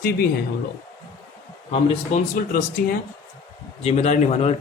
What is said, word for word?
trustee भी हैं हम लोग, हम रिस्पॉन्सिबल ट्रस्टी हैं, जिम्मेदारी निभाने वाले